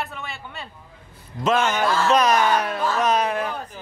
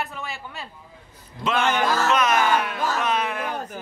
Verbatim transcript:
Se lo voy a comer. Bye, bye, bye.